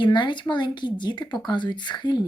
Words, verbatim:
І навіть маленькі діти показують схильність